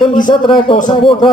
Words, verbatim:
Isatra ko support